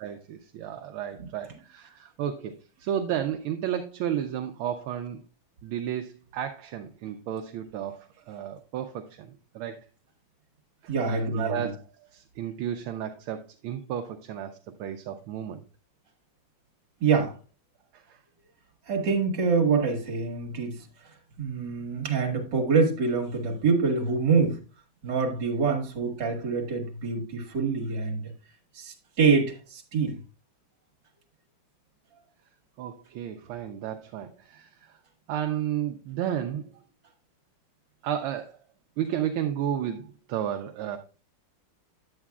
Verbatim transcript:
crisis. Yeah, right, right. Okay, so then intellectualism often delays action in pursuit of uh, perfection, right? Yeah, I And agree. I whereas agree. intuition accepts imperfection as the price of movement. Yeah, I think uh, what I say it is, mm, and progress belong to the people who move, not the ones who calculated beautifully and stayed still. Okay, fine, that's fine. And then uh, uh, we can we can go with our uh,